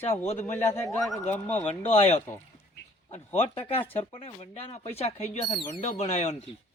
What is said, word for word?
હોદ મળ્યા છે ગામમાં વંડો આવ્યો હતો અને સો ટકા સરપંચે વંડાના પૈસા ખાઈ ગયો છે, વંડો બનાવ્યો નથી.